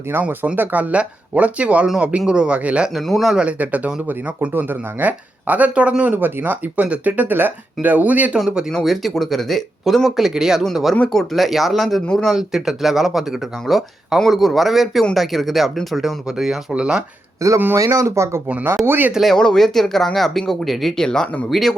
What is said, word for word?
பார்த்தீங்கன்னா அவங்க சொந்த காலில் உழைச்சி வாழணும் அப்படிங்கிற ஒரு வகையில் இந்த நூறு நாள் வேலை திட்டத்தை வந்து பார்த்திங்கன்னா கொண்டு வந்திருந்தாங்க. அதை தொடர்ந்து வந்து பார்த்திங்கன்னா இப்போ இந்த திட்டத்தில் இந்த ஊதியத்தை வந்து பார்த்திங்கன்னா உயர்த்தி கொடுக்கறது பொதுமக்களுக்கிடையே, அதுவும் இந்த வறுமை கோட்டில் யாரெல்லாம் இந்த நூறு நாள் திட்டத்தில் வேலை பார்த்துக்கிட்டு இருக்காங்களோ அவங்களுக்கு ஒரு வரவேற்பே உண்டாக்கி இருக்குது அப்படின்னு சொல்லிட்டு வந்து பார்த்திங்கன்னா சொல்லலாம். இதில் மெயினாக வந்து பார்க்க போனோம்னா ஊதியத்தில் எவ்வளோ உயர்த்தி இருக்கிறாங்க அப்படிங்கக்கூடிய டீட்டெயிலாம் நம்ம வீடியோ